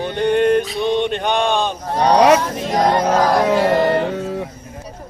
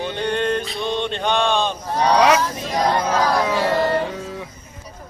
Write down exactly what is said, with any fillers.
ਬੋਲੇ ਸੋ ਨਿਹਾਲ।